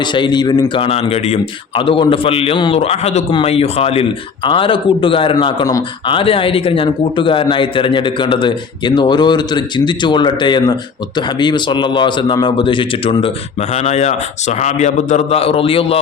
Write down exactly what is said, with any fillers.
ശൈലി ഇവനും കാണാൻ കഴിയും. അതുകൊണ്ട് ഫൽയൻദുർ അഹദുക്കും മയ്യു ഖാലിൽ, ആരെ കൂട്ടുകാരനാക്കണം, ആരെ ആയിരിക്കണം ഞാൻ കൂട്ടുകാരനായി തിരഞ്ഞെടുക്കേണ്ടത് എന്ന് ഓരോരുത്തരും ചിന്തിച്ചു കൊള്ളട്ടെ എന്ന് മുത്ത് ഹബീബ് സല്ലല്ലാഹു അലൈഹി വസല്ലം നമ്മെ ഉപദേശിച്ചിട്ടുണ്ട്. മഹാനായ സ്വഹാബി അബൂ ദർദാ റളിയല്ലാഹു